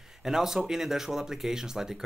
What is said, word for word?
And also in industrial applications like the